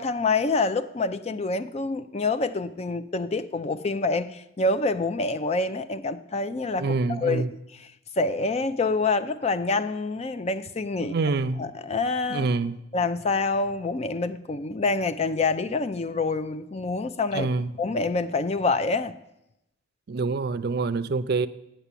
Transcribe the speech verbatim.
thang máy là lúc mà đi trên đường em cứ nhớ về từng tình, tình tiết của bộ phim và em nhớ về bố mẹ của em ấy. Em cảm thấy như là cuộc ừ, đời ừ, sẽ trôi qua rất là nhanh ấy. Em đang suy nghĩ ừ, hả, ừ, làm sao bố mẹ mình cũng đang ngày càng già đi rất là nhiều rồi, mình không muốn sau này ừ. bố mẹ mình phải như vậy á. Đúng rồi, đúng rồi, nói chung cái